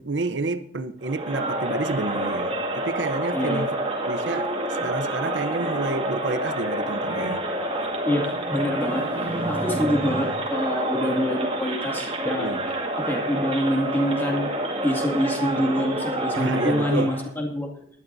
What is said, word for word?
Ini ini pen, ini pendapat pribadi sebenarnya ya. Tapi kayaknya film Indonesia sekarang-sekarang kayaknya mulai berkualitas deh dari tontonnya. Iya, benar banget. Aku setuju banget. Uh, udah mulai berkualitas dan apa ya, udah mementingkan isu-isu juga, isu lingkungan dimasukkan ke